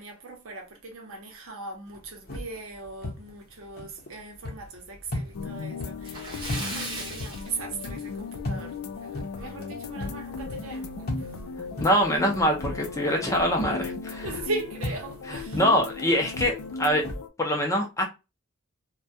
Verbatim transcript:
por fuera porque yo manejaba muchos videos, muchos eh, formatos de Excel y todo eso. Tenía un desastre ese computador. Mejor dicho, menos mal nunca te llevé. No, menos mal porque te hubiera echado a la madre. Sí, creo. No, y es que, a ver, por lo menos, ah,